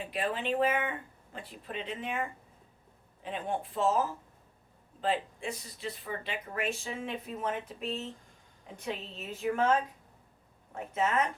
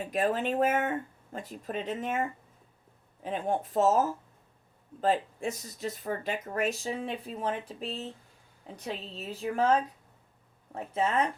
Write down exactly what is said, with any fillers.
go anywhere once you put it in there, and it won't fall. But this is just for decoration if you want it to be until you use your mug like that.